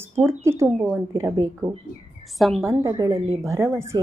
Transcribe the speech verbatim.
ಸ್ಫೂರ್ತಿ ತುಂಬುವಂತಿರಬೇಕು. ಸಂಬಂಧಗಳಲ್ಲಿ ಭರವಸೆ